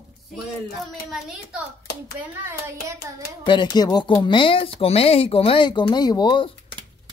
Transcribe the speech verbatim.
Sí, con mi manito, mi pena de galletas dejo. Pero es que vos comés, comés y comés y comés y vos...